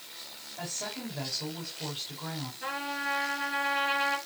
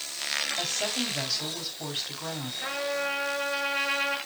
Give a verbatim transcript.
A second vessel was forced aground.